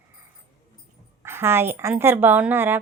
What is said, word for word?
hi అందరు బాగున్నారా